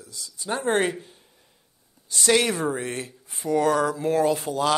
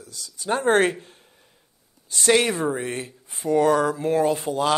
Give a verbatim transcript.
It's not very savory for moral philosophy.